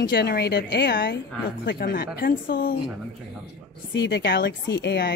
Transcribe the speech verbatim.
Generative A I, you'll click on that pencil, see the Galaxy A I